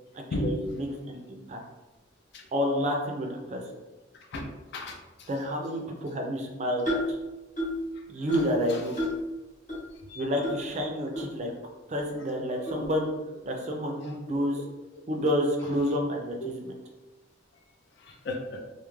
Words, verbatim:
and truly makes an impact or laughing with a person, then how many people have you smiled at? You that I know, you like to shine your teeth like person that like someone like someone who does who does close up advertisement.